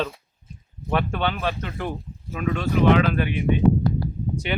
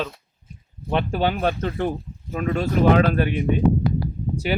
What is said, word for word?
Worth one worth two రెండు డోసులు వాడడం జరిగింది.